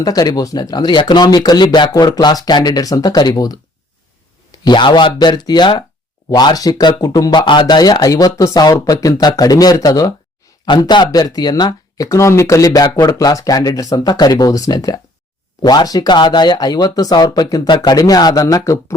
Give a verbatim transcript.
ಅಂತ ಕರಿಬಹುದು ಸ್ನೇಹಿತರೆ. ಅಂದ್ರೆ ಎಕನಾಮಿಕಲಿ ಬ್ಯಾಕ್ವರ್ಡ್ ಕ್ಲಾಸ್ ಕ್ಯಾಂಡಿಡೇಟ್ಸ್ ಅಂತ ಕರಿಬಹುದು. ಯಾವ ಅಭ್ಯರ್ಥಿಯ ವಾರ್ಷಿಕ ಕುಟುಂಬ ಆದಾಯ ಐವತ್ತು ಸಾವಿರ ರೂಪಾಯಿಗಿಂತ ಕಡಿಮೆ ಇರ್ತದೋ ಅಂತ ಅಭ್ಯರ್ಥಿಯನ್ನ ಎಕನಾಮಿಕಲಿ ಬ್ಯಾಕ್ವರ್ಡ್ ಕ್ಲಾಸ್ ಕ್ಯಾಂಡಿಡೇಟ್ಸ್ ಅಂತ ಕರಿಬಹುದು ಸ್ನೇಹಿತರೆ. ವಾರ್ಷಿಕ ಆದಾಯ ಐವತ್ತು ಸಾವಿರ ರೂಪಾಯಿಗಿಂತ ಕಡಿಮೆ ಆದನ್ನ